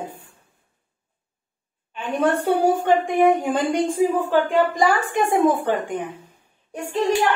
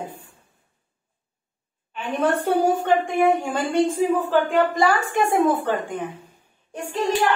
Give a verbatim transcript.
animals तो move करते हैं, ह्यूमन बींग्स भी मूव करते हैं, प्लांट्स कैसे मूव करते हैं, इसके लिए